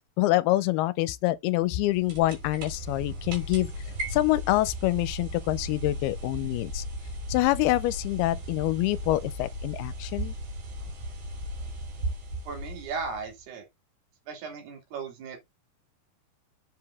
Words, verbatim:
Well, I've also noticed that, you know, hearing one honest story can give someone else permission to consider their own needs. So have you ever seen that, you know, ripple effect in action? For me, yeah, I say, especially in close knit